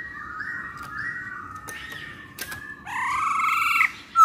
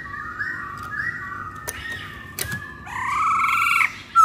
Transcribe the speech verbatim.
(no speech)